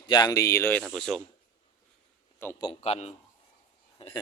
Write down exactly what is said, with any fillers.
อย่างดีเลยท่านผู้ชมต้องป้องกัน